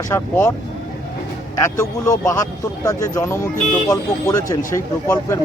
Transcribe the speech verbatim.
আসার পর এতগুলো বাহাত্তরটা যে জনমুখী প্রকল্প করেছেন সেই প্রকল্পের